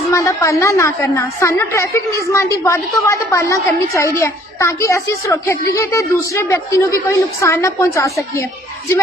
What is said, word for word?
ਨਿਯਮਾਂ ਦਾ ਪਾਲਣਾ ਨਾ ਕਰਨਾ। ਸਾਨੂੰ ਟ੍ਰੈਫਿਕ ਨਿਯਮਾਂ ਦੀ ਵੱਧ ਤੋਂ ਵੱਧ ਪਾਲਣਾ ਕਰਨੀ ਚਾਹੀਦੀ ਹੈ ਤਾਂ ਕਿ ਅਸੀਂ ਸੁਰੱਖਿਅਤ ਰਹੀਏ ਤੇ ਦੂਸਰੇ ਵਿਅਕਤੀ ਨੂੰ ਵੀ ਕੋਈ ਨੁਕਸਾਨ ਨਾ ਪਹੁੰਚਾ ਸਕੀਏ।